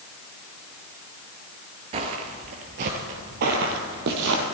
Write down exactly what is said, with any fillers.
(no speech)